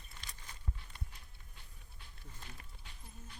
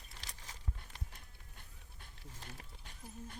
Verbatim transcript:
Mhm.